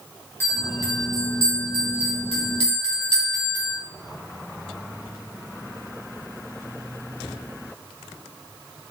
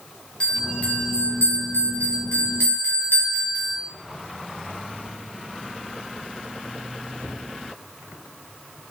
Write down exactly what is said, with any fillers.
(no speech)